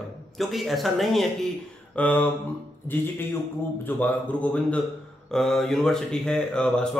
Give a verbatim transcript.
क्योंकि ऐसा नहीं है कि जी जी टी यू जो गुरु गोविंद यूनिवर्सिटी है बांसवाड़ा